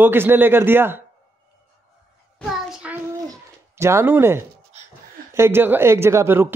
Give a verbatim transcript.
वो किसने लेकर दिया? जानू ने। एक जगह एक जगह पे रुक